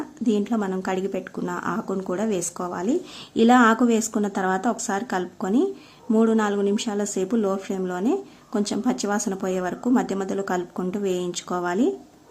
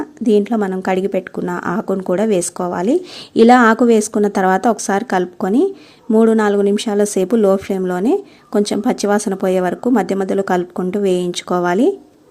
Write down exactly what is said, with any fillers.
దీంట్లో మనం కడిగి పెట్టుకున్న ఆకును కూడా వేసుకోవాలి. ఇలా ఆకు వేసుకున్న తర్వాత ఒకసారి కలుపుకొని మూడు నాలుగు నిమిషాల సేపు లో ఫ్లేమ్లోనే కొంచెం పచ్చివాసన పోయే వరకు మధ్య మధ్యలో కలుపుకుంటూ వేయించుకోవాలి.